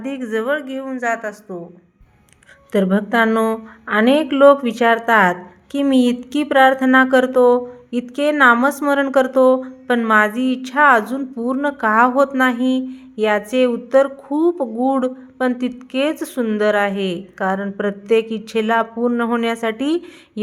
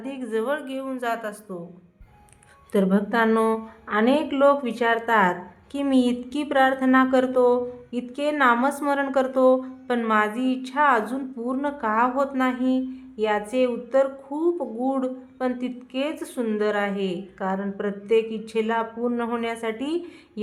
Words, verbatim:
अधिक जवळ घेऊन जात असतो. तर भक्तांनो, अनेक लोक विचारतात की मी इतकी प्रार्थना करतो, इतके नामस्मरण करतो, पण माझी इच्छा अजून पूर्ण का होत नाही? याचे उत्तर खूप गूढ पण तितकेच सुंदर आहे. कारण प्रत्येक इच्छेला पूर्ण होण्यासाठी